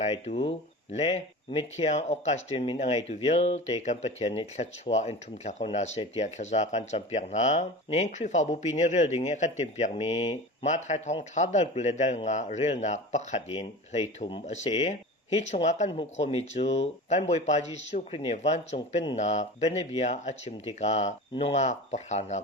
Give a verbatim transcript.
ai tu le mithiang Augustine min angai tu vil te kan pathian ni thlachwa in thum thlakona se tia thlaza kan champiang na ning khri fa bu pi ni rel ding e ka timpiang mi ma thai thong thadal kule dal nga rel nak pakhatin hleithum ase hi chunga kan mu khomi chu kan boi pa ji su khri ne van chung pen na benebia achim dika nunga parhana